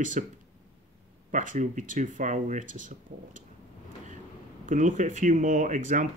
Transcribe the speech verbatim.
battery would be too far away to support. I'm going to look at a few more examples